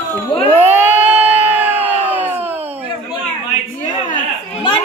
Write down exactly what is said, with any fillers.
Whoa!